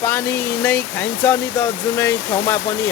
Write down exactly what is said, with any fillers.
पानी नै खाइन्छ नि त जुनै ठाउँमा पनि।